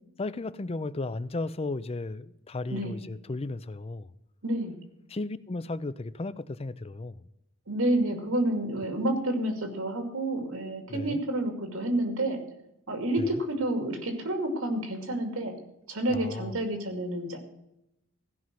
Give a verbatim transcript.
사이클 같은 경우에도 앉아서 이제 다리로 네. 이제 돌리면서요. 네. 티비 보면서 하기도 되게 편할 것 같다는 생각이 들어요. 네네. 그거는 왜 음악 들으면서도 하고 예 티비 네. 틀어 놓고도 했는데 아 네. 일리티클도 이렇게 틀어 놓고 하면 괜찮은데 저녁에 아. 잠자기 전에는 인제